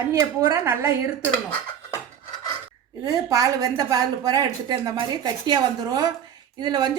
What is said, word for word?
தண்ணியை பூரா நல்லா இருத்துடணும். இது பால் வெந்த பால் பூரா எடுத்துகிட்டு இந்த மாதிரி கட்டியாக வந்துடும். இதில் வந்து